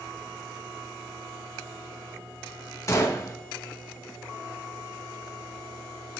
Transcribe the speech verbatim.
(no speech)